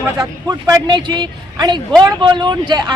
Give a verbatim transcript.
फूट पडण्याची आणि गोड बोलून जे